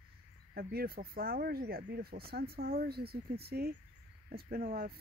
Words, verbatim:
have beautiful flowers. We got beautiful sunflowers, as you can see. It's been a lot of